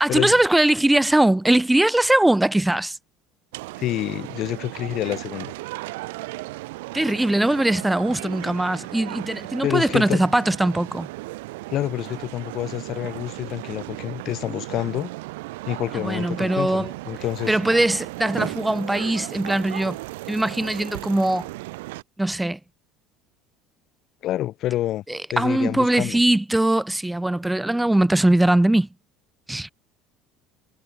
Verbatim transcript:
Ah, ¿tú Pero no sabes cuál elegirías aún? ¿Elegirías la segunda, quizás? sí, yo, yo creo que elegiría la segunda. Terrible, no volverías a estar a gusto nunca más. Y, y te- no Pero es puedes que ponerte tú, zapatos tampoco. claro, pero es que tú tampoco vas a estar a gusto y tranquila porque te están buscando y en Ah, cualquier Bueno, momento te pero, encuentran. pero Entonces, puedes darte la fuga a un país, en plan rollo. Yo me imagino yendo como, no sé, claro, pero eh, te a un seguirían buscando. pueblecito. Sí, ah, bueno, pero en algún momento se olvidarán de mí.